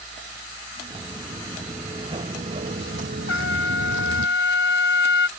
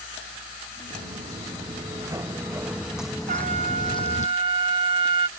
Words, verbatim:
(no speech)